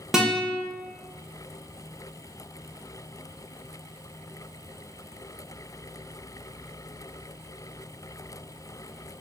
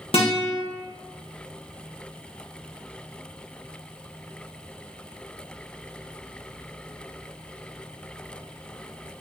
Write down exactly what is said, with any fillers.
(no speech)